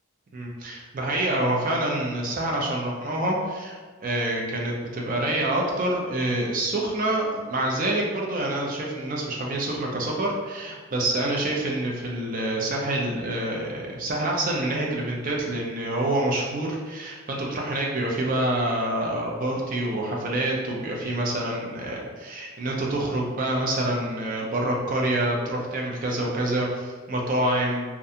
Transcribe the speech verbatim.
إمم، ده حقيقة هو فعلًا الساحل عشان رُحناها آآ، كانت بتبقى رايقة أكتر، آآ، السخنة مع ذلك برضه يعني أنا شايف إن الناس مش حابين السخنة كسفر، بس أنا شايف إن في الساحل آآ، الساحل أحسن من ناحية الإيفنتات، لإن هو مشهور، فأنت بتروح هناك بيبقى في بقى party وحفلات، وبيبقى في مثلًا آآ، إن أنت تخرج بقى مثلًا برّه القرية، تروح تعمل كذا وكذا، مطاعم.